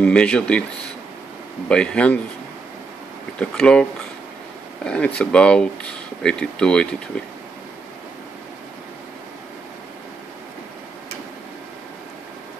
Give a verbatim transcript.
Measured it by hand with a clock, and it's about eighty-two, eighty-three.